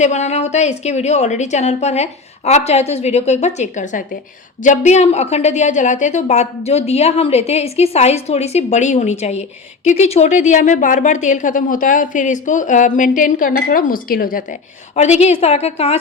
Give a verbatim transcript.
बनाना होता है, इसके वीडियो ऑलरेडी चैनल पर है, आप चाहे तो इस वीडियो को एक बार चेक कर सकते हैं। जब भी हम अखंड दिया जलाते हैं तो बात जो दिया हम लेते हैं इसकी साइज़ थोड़ी सी बड़ी होनी चाहिए, क्योंकि छोटे दिया में बार बार तेल खत्म होता है और फिर इसको मेंटेन करना थोड़ा मुश्किल हो जाता है। और देखिए इस तरह का कांच